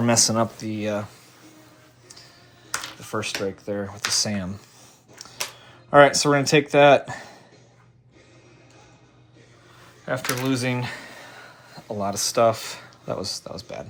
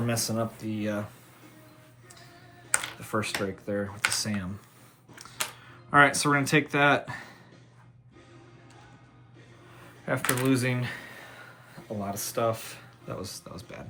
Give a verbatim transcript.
messing up the uh, the first strike there with the SAM. All right, so we're gonna take that after losing a lot of stuff. That was that was bad.